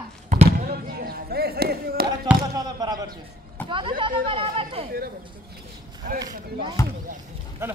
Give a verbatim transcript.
चौदह चौदह बराबर से चौदह चौदह बराबर से।